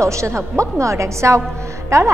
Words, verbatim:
sự thật bất ngờ đằng sau. Đó là